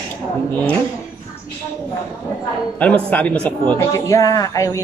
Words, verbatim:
Mm-hmm. Ano masasabi mo sa food? Yeah, I will